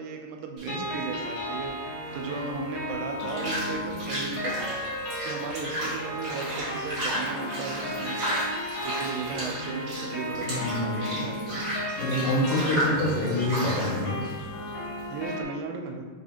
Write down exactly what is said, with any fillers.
एक मतलब ब्रिज के जैसा है, तो जो हमने पढ़ा था वो एकदम सही नहीं पढ़ा कि हमारे हॉस्पिटल में हॉस्पिटल जाना होता है, इसलिए उन्हें हॉस्पिटल की सर्टिफिकेट बनाना होता है। ये तमिलनाडु में